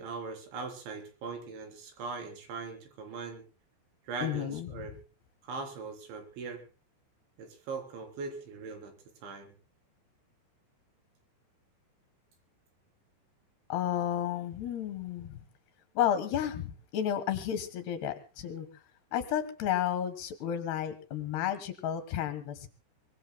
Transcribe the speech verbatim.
hours outside pointing at the sky and trying to command dragons Mm-hmm. or castles to appear. It felt completely real at the time. Um, hmm. Well, yeah, you know, I used to do that too. I thought clouds were like a magical canvas.